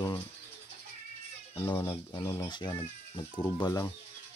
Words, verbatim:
ano nag ano lang siya nag nagkurba lang.